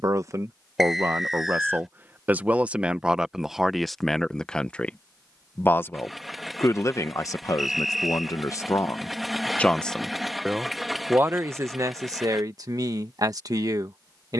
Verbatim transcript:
burthen, or run, or wrestle, as well as a man brought up in the hardiest manner in the country. Boswell. Good living, I suppose, makes the Londoner strong. Johnson. Water is as necessary to me as to you, and